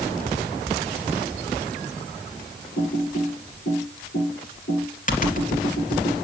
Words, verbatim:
(no speech)